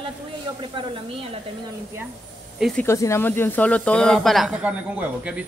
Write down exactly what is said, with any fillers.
La tuya, yo preparo la mía, la termino de limpiar. ¿Y si cocinamos de un solo todo para...? ¿Carne con huevo? ¿Qué has visto?